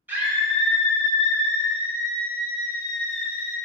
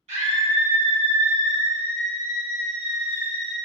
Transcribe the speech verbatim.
(no speech)